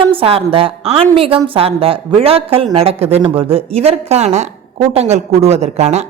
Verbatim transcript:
சார்ந்த ஆன்மீகம் சார்ந்த விழாக்கள் நடக்குதுன்னு போது இதற்கான கூட்டங்கள் கூடுவதற்கான